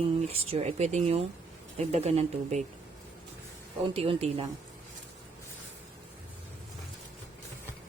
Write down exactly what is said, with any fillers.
mixture ay pwede nyo dagdagan ng tubig. Paunti-unti lang.